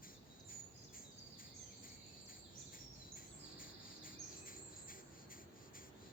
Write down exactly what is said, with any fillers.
(no speech)